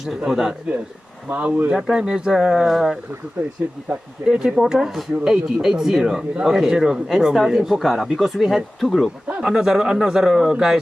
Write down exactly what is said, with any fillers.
for that. That time is uh, eighty porter? eighty, eight zero. Okay. eighty, and start in Pokhara, because we had two groups. Another another guy